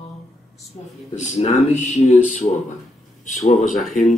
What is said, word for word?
Znamy siłę słowa. Słowo zachęca.